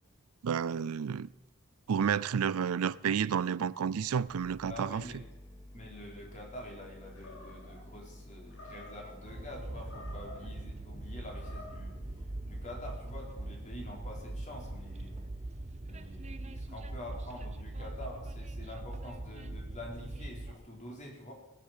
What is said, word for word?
ben, euh, pour mettre leur, leur pays dans les bonnes conditions, comme le Bah Qatar a oui, fait. mais, mais le, le Qatar, il a, il a de, de- de grosses euh, réserves de gaz, tu vois, faut pas oublier, oublier la richesse du, du Qatar, tu vois, tous les pays n'ont pas cette chance, mais, mais ce qu'on peut apprendre du Qatar, c'est c'est l'importance de, de planifier et surtout d'oser, tu vois.